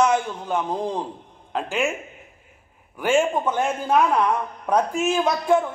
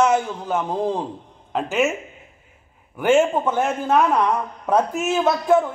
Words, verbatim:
యుజ్లమూన్ అంటే రేపు పలే దినాన ప్రతి ఒక్కరు